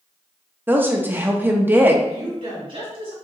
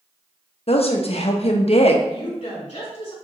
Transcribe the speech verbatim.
Those are to help him dig.